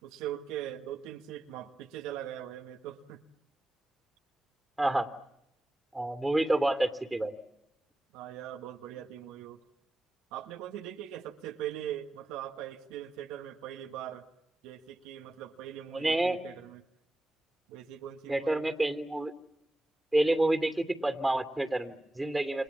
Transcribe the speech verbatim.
उससे उठ के दो तीन सीट पीछे चला गया भाई मैं तो। हाँ हाँ, मूवी तो बहुत अच्छी थी भाई। हाँ यार बहुत बढ़िया थी मूवी वो। आपने कौन सी देखी क्या सबसे पहले, मतलब आपका एक्सपीरियंस थिएटर में पहली बार, जैसे कि मतलब पहली मूवी मैंने देखी थिएटर में, वैसी कौन सी थिएटर मूवी? में पहली मूवी पहली मूवी देखी थी पद्मावत थिएटर में, जिंदगी में